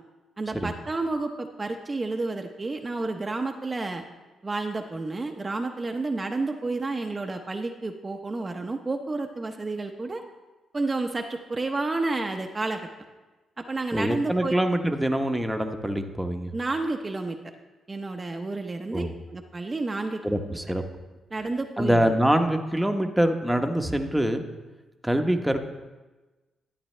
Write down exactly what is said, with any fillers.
அந்த சரி. பத்தாம் வகுப்பு பரீட்சை எழுதுவதற்கே நான் ஒரு கிராமத்தில வாழ்ந்த பொண்ணு. கிராமத்தில இருந்து நடந்து போய் தான் எங்களோட பள்ளிக்கு போகணும், வரணும். போக்குவரத்து வசதிகள் கூட கொஞ்சம் சற்று குறைவான அது காலகட்டம். அப்ப நாங்க ஓ! நடந்து எத்தன போய் கிலோமீட்டர் தினமும் நீங்க நடந்து பள்ளிக்கு போவீங்க? நான்கு கிலோமீட்டர். என்னோட ஓ! ஊரிலிருந்து இந்த பள்ளி நான்கு சிறப்பு, கிலோமீட்டர். சிறப்பு. நடந்து அந்த போய் வரும். நான்கு கிலோமீட்டர் நடந்து சென்று கல்வி கற்